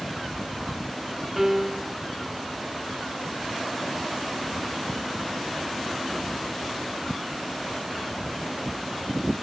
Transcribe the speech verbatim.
(no speech)